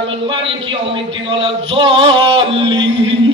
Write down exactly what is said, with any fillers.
Maliki yawmiddin wala dhalin.